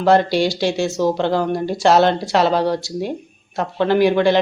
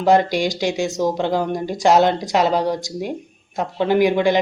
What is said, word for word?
Sambar taste అయితే సూపర్గా ఉందండి. చాలా అంటే చాలా బాగా వచ్చింది. తప్పకుండా మీరు కూడా ఇలా